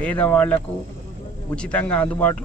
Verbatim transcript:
పేదవాళ్లకు ఉచితంగా అందుబాటులో